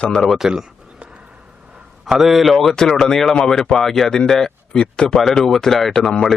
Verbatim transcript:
സന്ദർഭത്തിൽ അത് ലോകത്തിലുടനീളം അവർ പാകി അതിൻ്റെ വിത്ത് പല രൂപത്തിലായിട്ട് നമ്മളിൽ